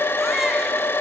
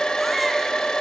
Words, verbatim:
(no speech)